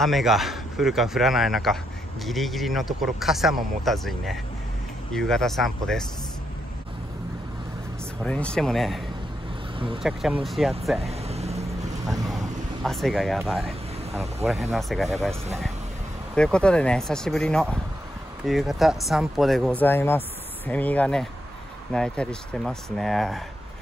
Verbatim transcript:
雨が降るか降らない中、ギリギリのところ傘も持たずにね、夕方散歩です。それにしてもね、めちゃくちゃ蒸し暑い。あの汗がやばい。あのここら辺の汗がやばいですね。ということでね、久しぶりの夕方散歩でございます。セミがね鳴いたりしてますね。